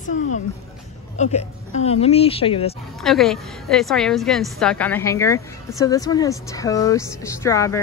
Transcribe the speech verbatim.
Awesome. Okay, um, let me show you this. Okay, sorry, I was getting stuck on the hanger. So this one has toast, strawberry,